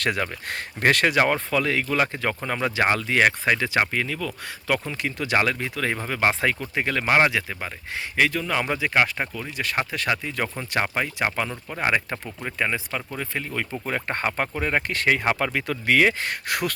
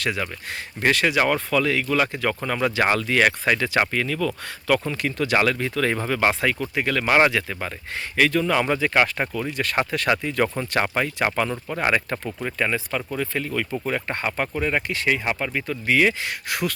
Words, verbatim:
ভেসে যাবে। ভেসে যাওয়ার ফলে এইগুলাকে যখন আমরা জাল দিয়ে এক সাইডে চাপিয়ে নিব তখন কিন্তু জালের ভিতরে এইভাবে বাছাই করতে গেলে মারা যেতে পারে। এই জন্য আমরা যে কাজটা করি যে সাথে সাথেই যখন চাপাই, চাপানোর পরে আরেকটা পুকুরে ট্রান্সফার করে ফেলি, ওই পুকুরে একটা হাপা করে রাখি, সেই হাপার ভিতর দিয়ে সুস্থ